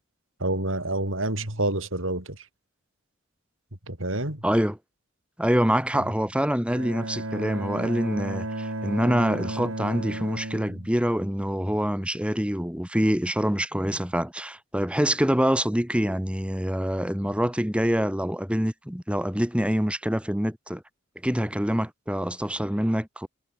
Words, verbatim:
او ما او ما قامش خالص الراوتر. انت فاهم؟ ايوه، ايوه معاك حق. هو فعلا قال لي نفس الكلام. هو قال لي ان ان انا الخط عندي فيه مشكله كبيره، وانه هو مش قاري وفي اشاره مش كويسه فعلا. طيب حس كده بقى يا صديقي، يعني آه، المرات الجايه لو قابلني لو قابلتني اي مشكله في النت، اكيد هكلمك، آه، استفسر منك